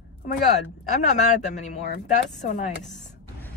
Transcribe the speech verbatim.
Oh my god, I'm not mad at them anymore. That's so nice.